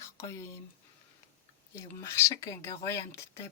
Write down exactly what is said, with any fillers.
байхгүй юм яг мах шиг ингээ гоё амттай